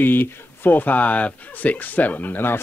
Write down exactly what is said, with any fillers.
three, four, five, six, seven, and I'll